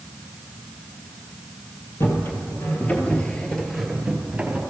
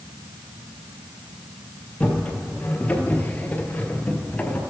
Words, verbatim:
(no speech)